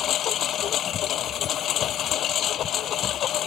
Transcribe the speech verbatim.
(no speech)